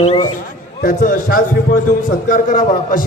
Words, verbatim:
त्याचं शाल श्रीफळ देऊन सत्कार करावा अशी